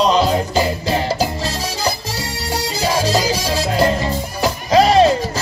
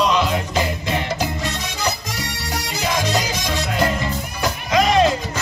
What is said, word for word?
Oh,